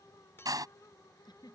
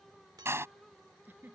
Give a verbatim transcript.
(no speech)